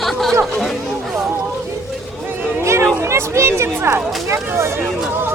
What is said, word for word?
Все. Кира, у меня шпильчица.